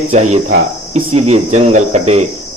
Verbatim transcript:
चाहिए था, इसीलिए जंगल कटे,